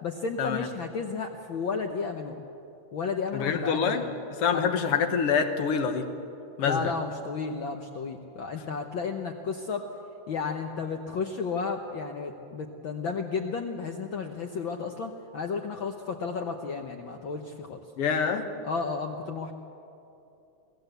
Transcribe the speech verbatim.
بس انت مش تمام هتزهق في ولا دقيقه منهم، ولا دقيقه منهم بجد هتبقى عايز والله، بس انا ما اه بحبش الحاجات اللي هي الطويله دي، لا بزهق. لا مش طويل، لا مش طويل، لا انت هتلاقي انك قصه يعني انت بتخش جواها يعني بتندمج جدا بحيث ان انت مش بتحس بالوقت اصلا. انا عايز اقول لك ان انا خلصته في ثلاث اربع ايام يعني ما طولتش فيه خالص. ياه. اه اه اه من كتر ما هو حلو.